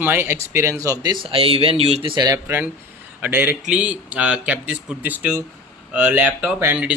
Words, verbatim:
my experience of this. I even used this adapter and uh, directly uh, kept this put this to uh, laptop, and it is